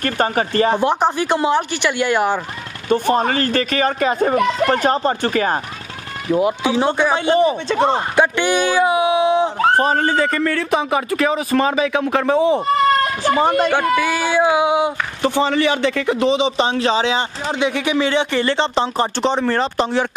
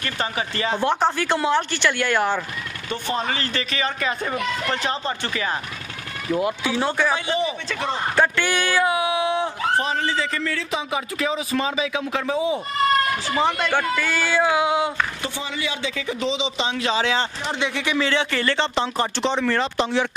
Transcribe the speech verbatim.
तंग करती है। वाह काफी कमाल की चली है यार। तो फाइनली देखे यार कैसे पलचा पड़ चुके हैं यार तीनों के। पीछे करो कटी। फाइनली देखे मेरी तंग कर चुके हैं और उस्मान भाई का मुकदमा ओ उस्मान भाई कटी। तो फाइनली यार देखे कि दो दो तंग जा रहे हैं यार। देखे कि मेरे अकेले का तंग कर चुका और मेरा तंग यार